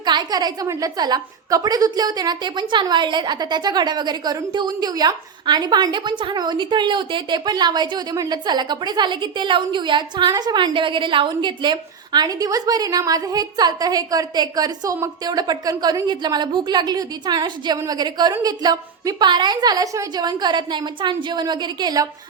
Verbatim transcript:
काय करायचं म्हटलं, चला कपडे धुतले होते ना ते पण छान वाळलेत, आता त्याच्या घड्या वगैरे करून ठेवून देऊया. आणि भांडे पण छान निथळले होते ते पण लावायचे होते, म्हटलं चला कपडे झाले की ते लावून घेऊया. छान असे भांडे वगैरे लावून घेतले आणि दिवसभर आहे ना माझं हेच चालतं, हे कर ते कर. सो मग तेवढं पटकन करून घेतलं, मला भूक लागली होती, छान असं जेवण वगैरे करून घेतलं. मी पारायण झाल्याशिवाय जेवण करत नाही, मग छान जेवण वगैरे केलं